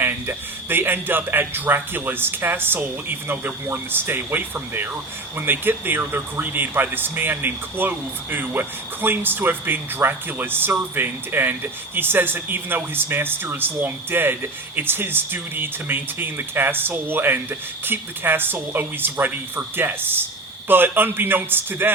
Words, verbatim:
and they end up at Dracula's castle, even though they're warned to stay away from there. When they get there, they're greeted by this man named Clove, who claims to have been Dracula's servant, and he says that even though his master is long dead, it's his duty to maintain the castle and keep the castle always ready for guests. But unbeknownst to them,